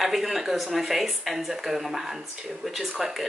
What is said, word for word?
everything that goes on my face ends up going on my hands too, which is quite good.